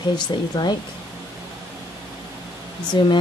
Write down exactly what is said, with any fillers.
page that you'd like. Zoom in.